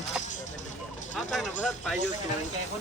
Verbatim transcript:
เขาตั้งแต่ประเทศไปอยู่สูง